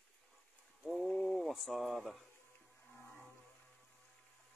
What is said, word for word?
Ô, moçada.